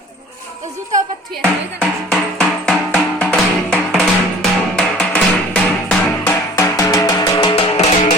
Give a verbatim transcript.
ও জুতা উপর থুয়ে আছে জানো